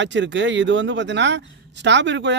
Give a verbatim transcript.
காய்ச்சிருக்கு. இது வந்து பார்த்தீங்கன்னா ஸ்ட்ராபெரி கொய்யா